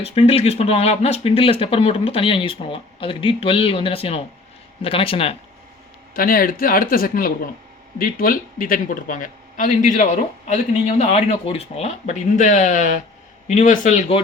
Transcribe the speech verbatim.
ஸ்பிண்டிலுக்கு use பண்ணுறாங்களா அப்படின்னா ஸ்பிண்டிலில் stepper motor மட்டும் தனியாக யூஸ் பண்ணலாம். அதுக்கு டி டுவெல் வந்து என்ன செய்யணும், இந்த கனெக்ஷனை தனியாக எடுத்து அடுத்த செக்மெண்ட்டில் கொடுக்கணும். டி டுவெல் டி தேர்ட்டின் போட்டிருப்பாங்க, அது இண்டிவிஜுவலாக வரும். அதுக்கு நீங்கள் வந்து ஆர்டினோ கோட் யூஸ் பண்ணலாம். பட் இந்த யூனிவர்சல் கோட்